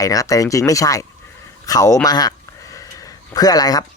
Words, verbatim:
นะครับแต่จริงๆไม่ใช่เขามาหักเพื่ออะไรครับ